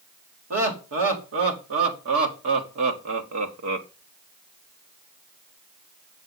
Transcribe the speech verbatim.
(no speech)